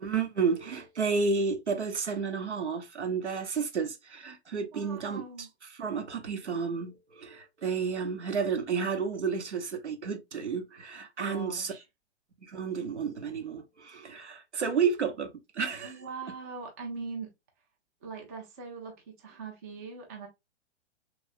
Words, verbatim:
Mm. They they're both seven and a half, and they're sisters who had been dumped Oh. from a puppy farm. They, um, had evidently had all the litters that they could do, and so Gosh. the farm didn't want them anymore. So we've got them. Wow. I mean, like, they're so lucky to have you, and I